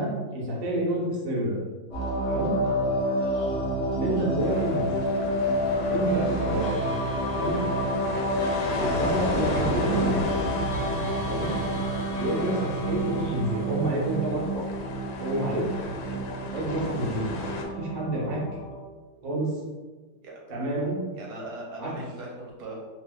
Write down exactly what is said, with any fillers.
Quizás te notes nervioso. هم هيكونوا طبعا هو عليك مفيش حد معاك خالص. يعني تمام. يعني انا انا معاك. بالنسبه لي نقطه